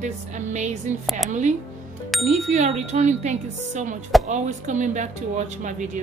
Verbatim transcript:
this amazing family. And if you are returning, thank you so much for always coming back to watch my videos.